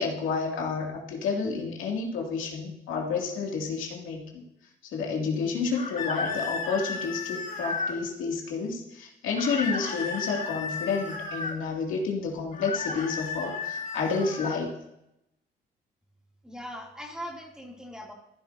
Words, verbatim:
acquire are applicable in any profession or personal decision making. So, the education should provide the opportunities to practice these skills, ensuring the students are confident in navigating the complexities of uh, adult life. Yeah, I have been thinking about